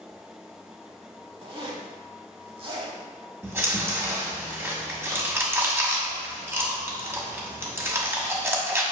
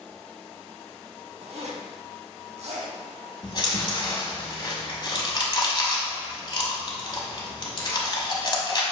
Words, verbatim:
(no speech)